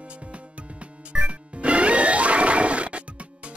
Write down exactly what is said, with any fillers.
(no speech)